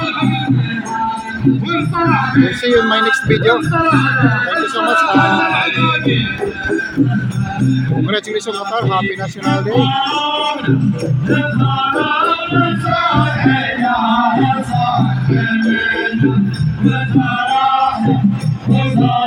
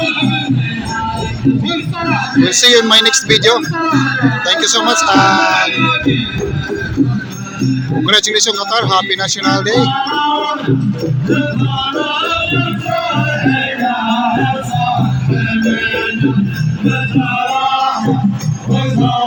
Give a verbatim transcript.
We'll see you in my next video. Thank you so much. Uh, congratulations, Qatar. Happy National Day.